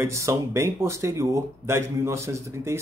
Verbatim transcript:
edição bem posterior da de mil novecentos e trinta e